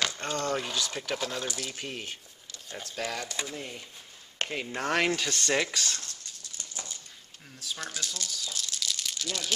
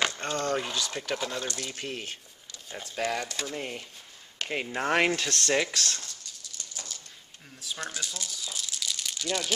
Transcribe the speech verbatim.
Oh, you just picked up another V P. That's bad for me. Okay, nine to six. And the smart missiles. You know, just